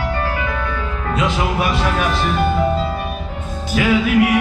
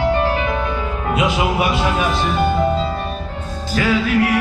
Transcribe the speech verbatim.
Niosą warszawiacy, kiedy mi